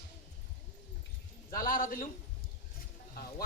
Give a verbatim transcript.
झाला आरा दिलू